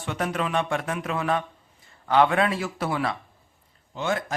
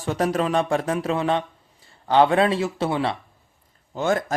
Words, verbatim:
स्वतंत्र होना, परतंत्र होना, आवरण युक्त होना और